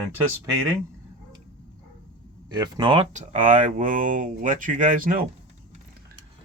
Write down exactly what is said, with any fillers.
anticipating. If not, I will let you guys know.